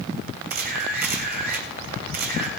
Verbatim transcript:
(no speech)